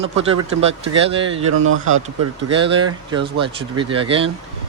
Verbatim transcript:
To put everything back together. You don't know how to put it together, just watch the video again